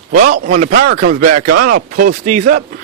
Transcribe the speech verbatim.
Well, when the power comes back on, I'll post these up.